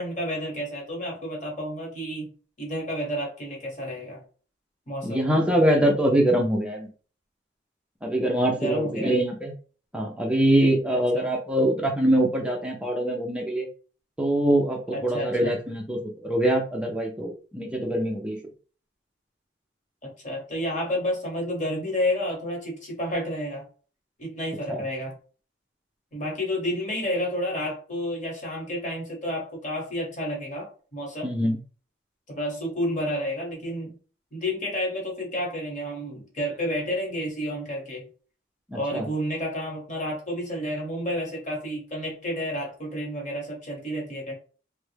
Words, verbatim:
उत्तराखंड का वेदर कैसा है, तो मैं आपको बता पाऊंगा कि इधर का वेदर आपके लिए कैसा रहेगा, मौसम। यहाँ का वेदर तो अभी गर्म हो गया है। अभी गर्माहट शुरू गर्म हो हो गई गया है है। यहाँ पे। हाँ, अभी अ, अच्छा। अगर आप उत्तराखंड में ऊपर जाते हैं पहाड़ों में घूमने के लिए, तो आपको थोड़ा अच्छा सा अच्छा। रिलैक्स महसूस करोगे आप, अदरवाइज तो नीचे तो गर्मी हो गई शुरू। अच्छा, तो यहाँ पर बस समझ लो गर्मी रहेगा और थोड़ा चिपचिपाहट रहेगा, इतना ही अच्छा। फर्क रहेगा। बाकी तो दिन में ही रहेगा, थोड़ा रात को या शाम के टाइम से तो आपको काफी अच्छा लगेगा मौसम, हम्म हम्म। थोड़ा सुकून भरा रहेगा। लेकिन दिन के टाइम में तो फिर क्या करेंगे हम, घर पे बैठे रहेंगे एसी ऑन करके, और अच्छा। घूमने का काम अपना रात को भी चल जाएगा। मुंबई वैसे काफी कनेक्टेड है, रात को ट्रेन वगैरह सब चलती रहती है।